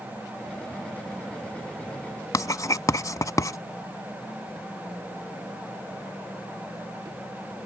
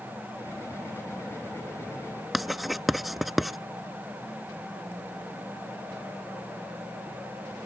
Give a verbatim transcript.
(no speech)